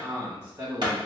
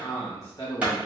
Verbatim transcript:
on steadily